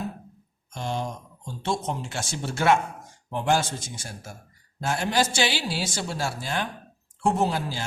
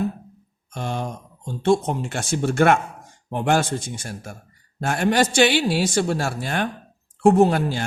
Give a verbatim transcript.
uh, untuk komunikasi bergerak, Mobile Switching Center. Nah, M S C ini sebenarnya hubungannya